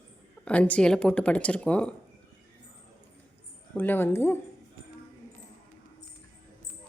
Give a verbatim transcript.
அஞ்சு இலை போட்டு படைச்சிருக்கோம். உள்ளே வந்து